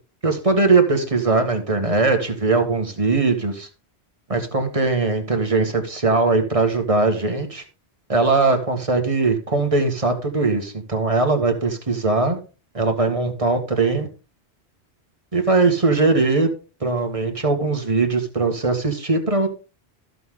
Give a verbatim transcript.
Você poderia pesquisar na internet, ver alguns vídeos, mas como tem a inteligência artificial aí para ajudar a gente, ela consegue condensar tudo isso. Então ela vai pesquisar, ela vai montar o treino e vai sugerir provavelmente alguns vídeos para você assistir para